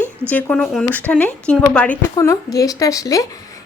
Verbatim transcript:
যে কোনো অনুষ্ঠানে কিংবা বাড়িতে কোনো গেস্ট আসলে